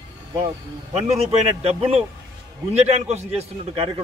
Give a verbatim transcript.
పన్ను రూపైన డబ్బును గుంజటానికి కోసం చేస్తున్నట్టు కార్యక్రమం